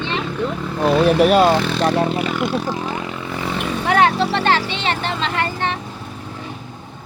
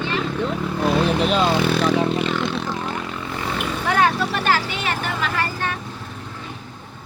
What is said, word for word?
Oo, oh, yan ganyan. Dollar na. Wala, ito pa dati. Yan daw, mahal na.